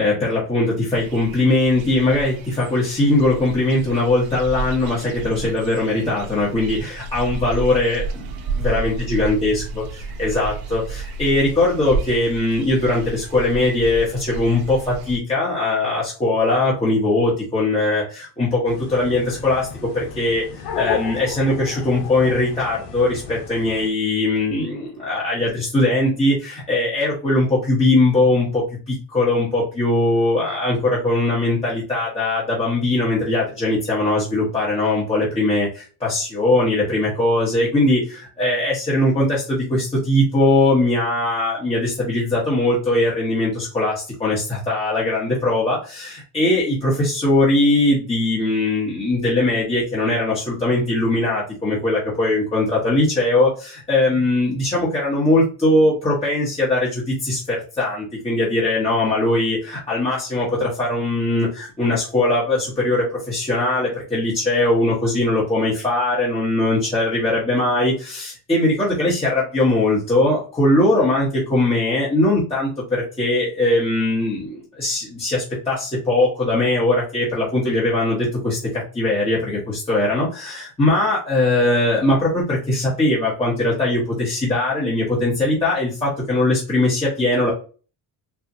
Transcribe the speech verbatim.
eh, per l'appunto ti fa i complimenti, magari ti fa quel singolo complimento una volta all'anno, ma sai che te lo sei davvero meritato, no? Quindi ha un valore veramente gigantesco. Esatto. E ricordo che mh, io durante le scuole medie facevo un po' fatica a, a scuola con i voti, con eh, un po' con tutto l'ambiente scolastico, perché ehm, essendo cresciuto un po' in ritardo rispetto ai miei mh, agli altri studenti, eh, ero quello un po' più bimbo, un po' più piccolo, un po' più ancora con una mentalità da, da bambino, mentre gli altri già iniziavano a sviluppare, no, un po' le prime passioni, le prime cose. Quindi eh, essere in un contesto di questo tipo tipo mi ha, mi ha destabilizzato molto, e il rendimento scolastico ne è stata la grande prova, e i professori di, delle medie, che non erano assolutamente illuminati come quella che poi ho incontrato al liceo, ehm, diciamo che erano molto propensi a dare giudizi sferzanti, quindi a dire no, ma lui al massimo potrà fare un, una scuola superiore professionale, perché il liceo uno così non lo può mai fare, non, non ci arriverebbe mai. E mi ricordo che lei si arrabbiò molto con loro, ma anche con me, non tanto perché ehm, si, si aspettasse poco da me ora che per l'appunto gli avevano detto queste cattiverie, perché questo erano, ma, eh, ma proprio perché sapeva quanto in realtà io potessi dare, le mie potenzialità, e il fatto che non le esprimessi a pieno